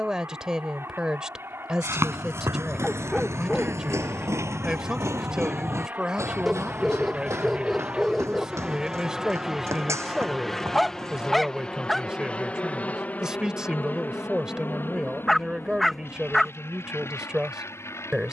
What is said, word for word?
so agitated and purged as to be fit to drink. My dear Julie, I have something to tell you which perhaps you will not be surprised to hear. Certainly it may strike you as being accelerated, as the railway companies say of their trains. The speech seemed a little forced and unreal, and they regarded each other with a mutual distrust.